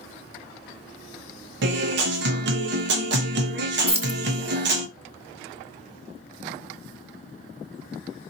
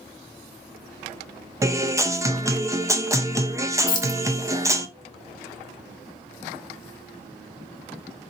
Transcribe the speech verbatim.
(no speech)